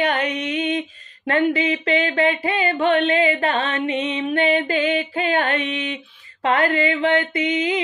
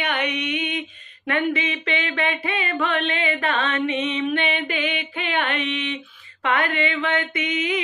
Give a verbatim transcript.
आई, नंदी पे बैठे भोले दानी ने देख आई, पार्वती